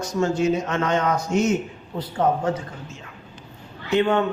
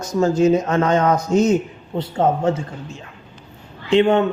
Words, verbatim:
लक्ष्मण जी ने अनायास ही उसका वध कर दिया। एवं